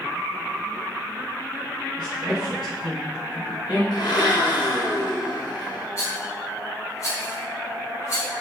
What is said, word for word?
Ya.